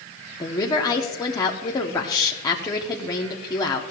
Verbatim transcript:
The river ice went out with a rush after it had rained a few hours.